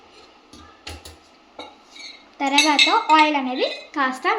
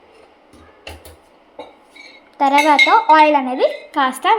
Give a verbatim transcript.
తర్వాత ఆయిల్ అనేది కాస్త